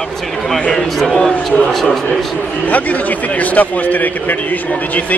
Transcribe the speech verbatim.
Opportunity to come out here and still work with Social Force. How good did you think your stuff was today compared to usual? Did you think